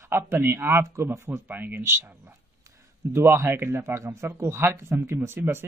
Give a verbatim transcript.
अपने आप को महफूज पाएंगे इंशाअल्लाह। दुआ है कि अल्लाह पाक हम सबको हर किस्म की मुसीबत से